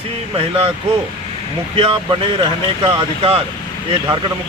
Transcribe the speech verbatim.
किसी महिला को मुखिया बने रहने का अधिकार ये झारखंड